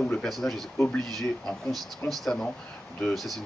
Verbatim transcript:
où le personnage est obligé en const constamment de... Ça, c'est